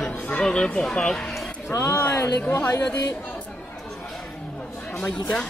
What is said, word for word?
如果嗰啲菠蘿包，唉，你估下嗰啲係咪熱嘅？